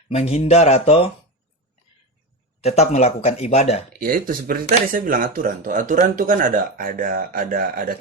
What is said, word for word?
menghindar atau tetap melakukan ibadah. Ya itu seperti tadi saya bilang aturan tuh. Aturan tuh kan ada ada ada ada